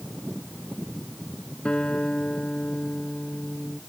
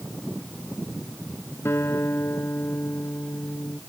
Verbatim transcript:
(no speech)